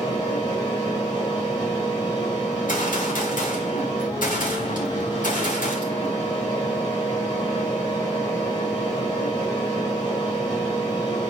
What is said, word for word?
(no speech)